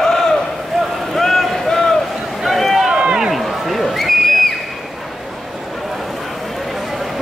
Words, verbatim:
Cleaning the field.